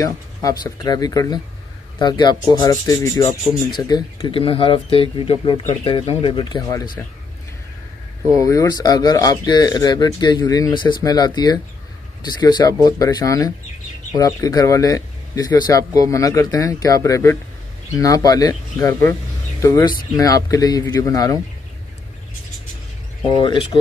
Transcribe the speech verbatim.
आप सब्सक्राइब भी कर लें ताकि आपको हर हफ्ते वीडियो आपको मिल सके, क्योंकि मैं हर हफ्ते एक वीडियो अपलोड करते रहता हूँ रैबिट के हवाले से। तो व्यूअर्स, अगर आपके रैबिट के यूरिन में से स्मेल आती है जिसकी वजह से आप बहुत परेशान हैं और आपके घर वाले जिसकी वजह से आपको मना करते हैं कि आप रैबिट ना पालें घर पर, तो व्यूअर्स मैं आपके लिए ये वीडियो बना रहा हूँ और इसको